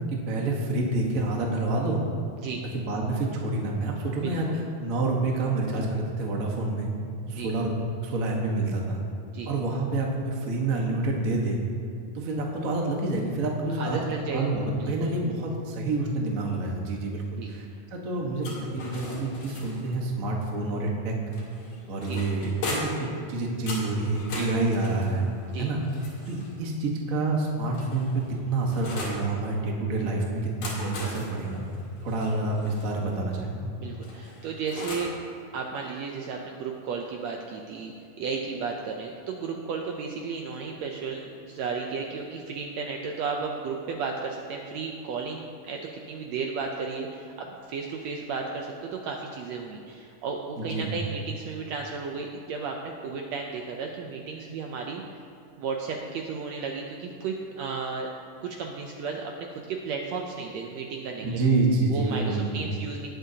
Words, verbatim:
कि पहले फ्री दे के आधा डलवा दो, जी, ताकि बाद में फिर छोड़ ही ना पाएँ। आप सोचो ना यार, बिल्कुल। नौ रुपए का हम रिचार्ज करते थे वोडाफ़ोन में, जी, सोलह सोलह एमबी मिलता था जी। और वहाँ पे आपको कोई फ्री में अनलिमिटेड दे दे, तो फिर आपको तो आदत लग ही जाएगी, फिर आप कभी उसका आदत आदत लग छुड़ाना जाएगी, होगा। तो कहीं न बिल्कुल। कहीं बहुत सही उसने दिमाग लगाया। जी, जी, बिल्कुल। जी, अच्छा, तो मुझे बताइए कि जब आप ये चीज़ सुनते हैं स्मार्टफ़ोन और ये टेक और जी, ये बहुत चीज़ें चेंज हो रही है, एआई आ रहा है, है जी। ना? तो इस चीज़ का स्मार्टफ़ोन पे कितना असर पड़ेगा, हमारे डे टू डे लाइफ़ में कितना असर पड़ेगा? थोड़ा अगर आप विस्तार में बताना चाहें। बिल्कुल। तो जैसे आप मान लीजिए, जैसे आपने ग्रुप कॉल की बात की थी, एआई की बात कर रहे हैं, तो ग्रुप कॉल को बेसिकली इन्होंने ही प्रचलन जारी किया, क्योंकि फ्री इंटरनेट है तो आप अब ग्रुप पे बात कर सकते हैं। फ्री कॉलिंग है तो कितनी भी देर बात करिए, अब फेस टू फेस बात कर सकते हो, तो काफ़ी चीज़ें हुई। और वो कहीं जी। न कहीं मीटिंग्स में भी ट्रांसफ़र हो गई। जब आपने कोविड टाइम देखा था कि मीटिंग्स भी हमारी व्हाट्सएप के थ्रू होने लगी, क्योंकि कोई अ, कुछ कंपनीज़ के पास अपने खुद के प्लेटफ़ॉर्म्स नहीं थे मीटिंग करने के लिए। जी, जी, वो जी, बिल्कुल। माइक्रोसॉफ्ट टीम्स यूज़ नहीं